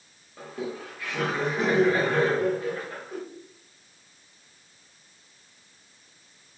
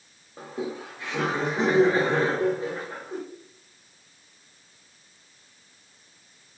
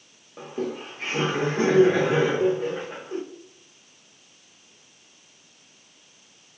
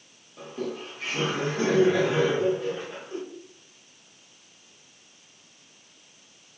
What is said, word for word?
(no speech)